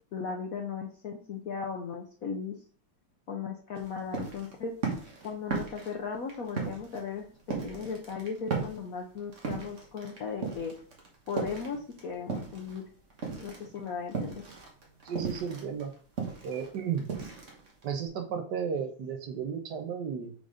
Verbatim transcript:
la vida no es sencilla o no es feliz o no es calmada. Entonces, cuando nos aferramos o volteamos a ver esos pequeños detalles, es cuando más nos damos cuenta de que podemos y queremos seguir. No sé si me va a entender. Sí, sí, sí, entiendo. Eh, es esta parte de, de seguir luchando y